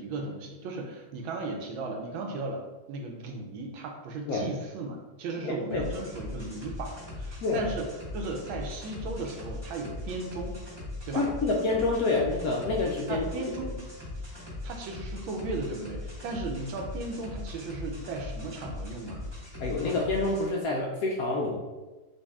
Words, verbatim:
一个东西，就是你刚刚也提到了，你刚刚提到了那个礼，它不是祭祀嘛，其实是我们要遵守一个礼法，但是就是在西周的时候，它有编钟，对吧？那个编钟对，那个那个是编钟，它其实是奏乐的，对不对？但是你知道编钟它其实是在什么场合用吗？哎呦，那个编钟不是在非常